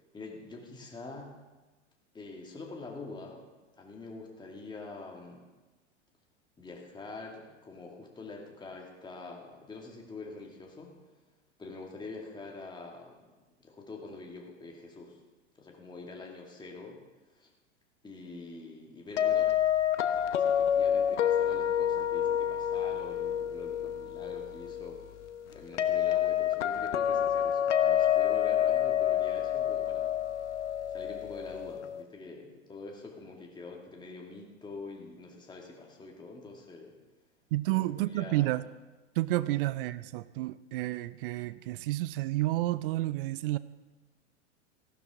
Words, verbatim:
Mire, yo quizá, eh, solo por la duda, a mí me gustaría mm, viajar como justo en la época esta, yo no sé si tú eres religioso, pero me gustaría viajar a justo cuando vivió eh, Jesús, o sea, como ir al año cero y, y ver, bueno, si efectivamente pasaron las cosas que dicen que pasaron, los, los milagros que hizo caminar por el agua y todo eso. Me gustaría poder presenciar eso. Como si pudiera volver atrás, me volvería a eso como para salir un poco de la duda. Viste que todo eso como que quedó entre medio mito y no se sabe si pasó y todo, entonces ¿Y me tú, tú qué opinas? gustaría... ¿Tú qué opinas de eso? ¿Tú, eh, que, que sí sucedió todo lo que dicen la...